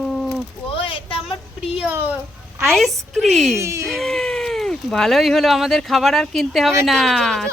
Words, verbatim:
ও এটা আমার প্রিয় আইসক্রিম। ভালোই হলো, আমাদের খাবার আর কিনতে হবে না।